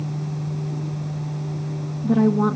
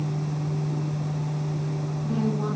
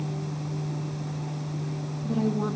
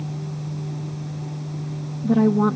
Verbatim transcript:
But I want